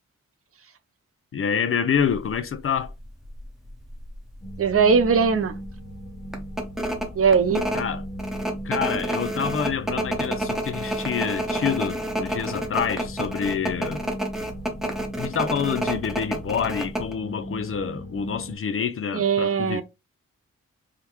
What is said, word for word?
E aí, meu amigo, como é que você tá? Diz aí, Brena. E aí? Cara, cara, eu tava lembrando aquele assunto que a gente tinha tido uns dias atrás sobre. A gente tava falando de bebê reborn e como uma coisa, o nosso direito, né, para É, conviver.